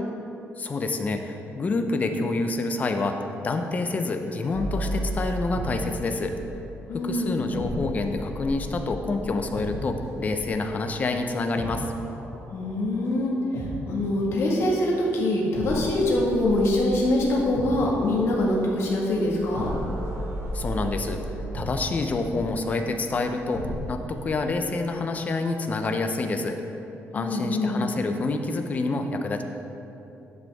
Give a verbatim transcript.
そうですね。グループで共有する際は、断定せず疑問として伝えるのが大切です。複数の情報源で確認したと根拠も添えると、冷静な話し合いにつながります。うーん、あの訂正するとき、正しい情報も一緒に示した方がみんなが納得しやすいですか？そうなんです。正しい情報も添えて伝えると、納得や冷静な話し合いにつながりやすいです。安心して話せる雰囲気づくりにも役立ち